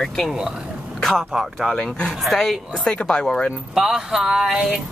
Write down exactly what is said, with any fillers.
Parking lot. Car park, darling. Parking stay, lot. Say goodbye, Warren. Bye.